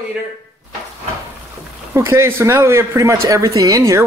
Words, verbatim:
Okay, so now that we have pretty much everything in here,